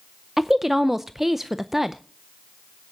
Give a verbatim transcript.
I think it almost pays for the thud.